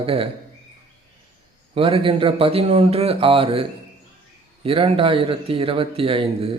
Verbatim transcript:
வருகின்ற பதினொன்று ஆறு இரண்டாயிரத்தி இருபத்தி ஐந்து